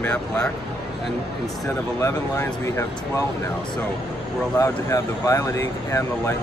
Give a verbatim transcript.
matte black, and instead of eleven lines we have twelve now, so we're allowed to have the violet ink and the light